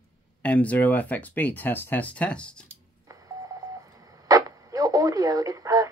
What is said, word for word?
M zero F X B, test, test, test. Your audio is perfect.